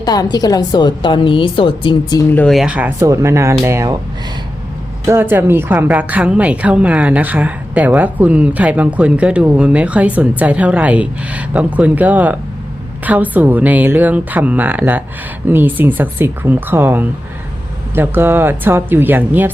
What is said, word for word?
ตามที่กำลังโสดตอนนี้โสดจริงๆเลยอะค่ะโสดมานานแล้วก็จะมีความรักครั้งใหม่เข้ามานะคะแต่ว่าคุณใครบางคนก็ดูไม่ค่อยสนใจเท่าไหร่บางคนก็เข้าสู่ในเรื่องธรรมะและมีสิ่งศักดิ์สิทธิ์คุ้มครองแล้วก็ชอบอยู่อย่างเงียบ